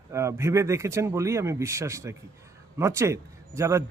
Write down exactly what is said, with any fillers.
ভেবে দেখেছেন বলেই আমি বিশ্বাস রাখি। নচেত যারা